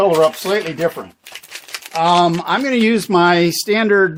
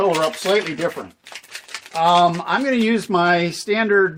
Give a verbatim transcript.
color up slightly different. Um, I'm going to use my standard